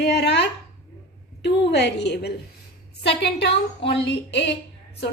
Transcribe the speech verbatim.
There are two variables. Second term only a.